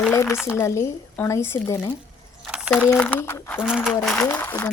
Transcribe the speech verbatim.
ಒಳ್ಳೆ ಬಿಸಿಲಲ್ಲಿ ಒಣಗಿಸಿದ್ದೇನೆ. ಸರಿಯಾಗಿ ಒಣಗುವವರೆಗೆ ಇದನ್ನು